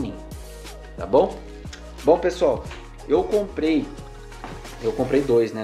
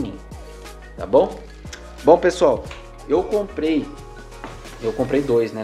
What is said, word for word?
tá bom? Bom, pessoal, eu comprei, eu comprei dois, né?